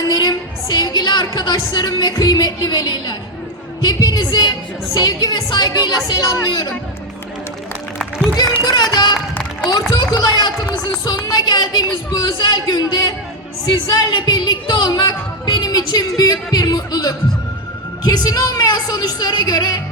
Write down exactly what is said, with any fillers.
Sevgili arkadaşlarım ve kıymetli veliler, hepinizi sevgi ve saygıyla selamlıyorum. Bugün burada ortaokul hayatımızın sonuna geldiğimiz bu özel günde sizlerle birlikte olmak benim için büyük bir mutluluk. Kesin olmayan sonuçlara göre